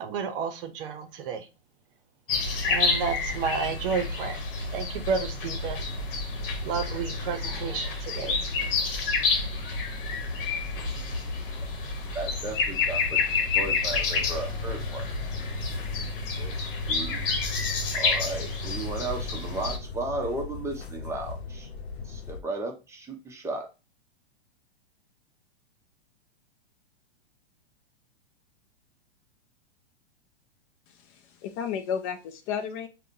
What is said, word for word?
I'm going to also journal today. And that's my joy plan. Thank you, Brother Stephen. Lovely presentation today. That's definitely tough, but voice I remember our first one. Alright, anyone else from the Rock Squad or the Listening Lounge? Step right up, shoot your shot. If I may go back to stuttering,